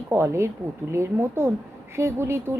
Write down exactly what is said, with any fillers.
কলের পুতুলের মতন সেগুলি তুলে